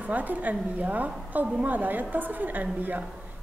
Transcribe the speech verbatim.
صفات الأنبياء أو بما لا يتصف الأنبياء.